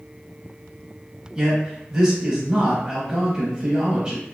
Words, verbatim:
Yet this is not Algonquin theology.